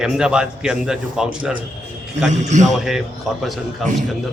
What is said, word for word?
अहमदाबाद के अंदर जो काउंसलर का जो चुनाव है कॉर्पोरेशन का, उसके अंदर